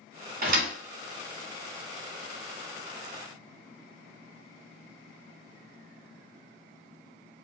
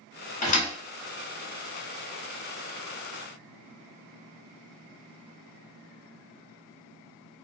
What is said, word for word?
(no speech)